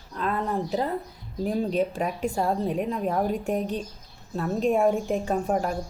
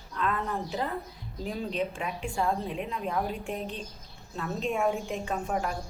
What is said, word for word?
ಆ ನಂತರ ನಿಮಗೆ ಪ್ರಾಕ್ಟೀಸ್ ಆದಮೇಲೆ ನಾವು ಯಾವ ರೀತಿಯಾಗಿ ನಮಗೆ ಯಾವ ರೀತಿಯಾಗಿ ಕಂಫರ್ಟ್ ಆಗುತ್ತೋ